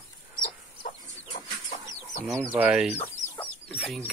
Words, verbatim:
não vai vingar.